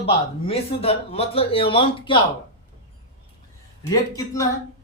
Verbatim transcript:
बाद मिश्र धन मतलब अमाउंट क्या होगा, रेट कितना है